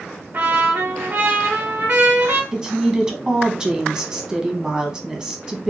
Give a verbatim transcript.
It needed all Jane's steady mildness to